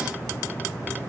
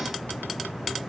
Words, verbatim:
(no speech)